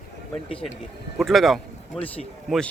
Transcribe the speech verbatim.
बंटी शेडगे. कुठलं गाव? मुळशी. मुळशी.